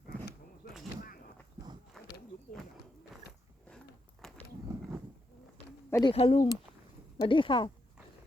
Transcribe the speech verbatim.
ผมช่วยอยู่บ้างเหรอแล้วผมอยู่ปูนสวัสดีค่ะลุงสวัสดีค่ะ